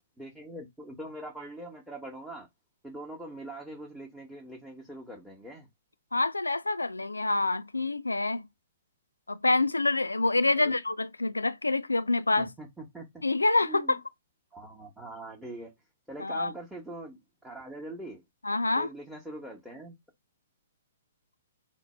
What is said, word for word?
देखेंगे, तू तू मेरा पढ़ लियो, मैं तेरा पढ़ूंगा, फिर दोनों को मिला के कुछ लिखने की लिखने की शुरू कर देंगे। हाँ चल ऐसा कर लेंगे, हाँ ठीक है। और पेंसिल और वो इरेजर जरूर रख रख के रखियो अपने पास। ठीक है ना। हाँ हाँ ठीक है। चल एक काम हाँ कर फिर, तू घर आ जा जल्दी, हाँ हाँ। फिर लिखना शुरू करते हैं।